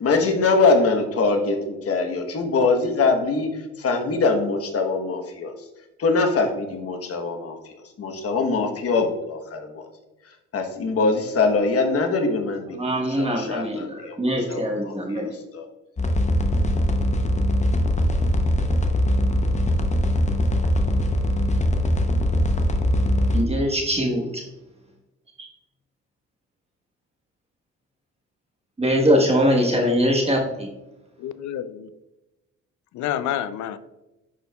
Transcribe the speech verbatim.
مجید نباید منو تارگت میکردی یا چون بازی قبلی فهمیدم مجتبی مافیاست، تو نفهمیدی مجتبی مافیاست. مجتبی مافیا بود آخر بازی، پس این بازی صلاحیت نداری به من بگی ممنونم امیر. مرسی عزیزم. اینجاش کی بود؟ بهزاد شما مگه چالنجرش نبودی؟ نه منم منم